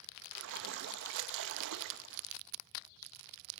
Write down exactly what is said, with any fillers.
(no speech)